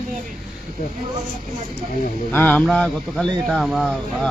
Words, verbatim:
হ্যাঁ, আমরা গতকালে এটা আমরা